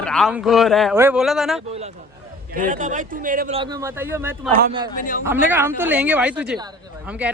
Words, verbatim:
रामखोर है, वही बोला था ना, बोला था भाई तू मेरे ब्लॉग में मत आइयो, मैं तुम्हारे ब्लॉग में नहीं आऊंगा। हमने कहा हम तो लेंगे भाई तुझे, हम कह